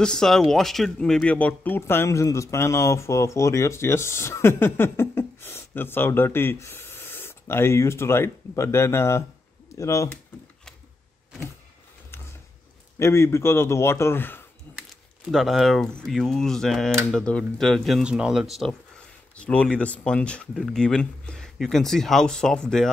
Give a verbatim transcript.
This I washed it maybe about two times in the span of uh, four years. Yes, that's how dirty I used to ride. But then, uh, you know, maybe because of the water that I have used and the detergents and all that stuff, slowly the sponge did give in. You can see how soft they are.